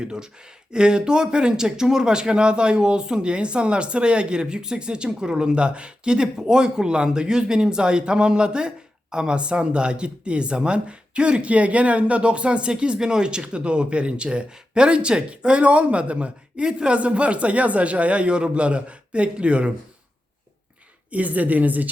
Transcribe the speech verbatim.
Ee, Doğu Perinçek Cumhurbaşkanı adayı olsun diye insanlar sıraya girip Yüksek Seçim Kurulu'nda gidip oy kullandı. yüz bin imzayı tamamladı. Ama sandığa gittiği zaman Türkiye genelinde doksan sekiz bin oy çıktı Doğu Perinçek'e. Perinçek öyle olmadı mı? İtirazın varsa yaz aşağıya yorumlara. Bekliyorum. İzlediğiniz için